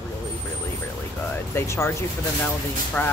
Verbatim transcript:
really, really, really good. They charge you for the melody crap.